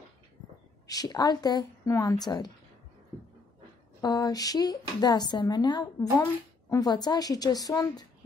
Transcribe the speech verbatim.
și alte nuanțări. Uh, și de asemenea vom învăța și ce sunt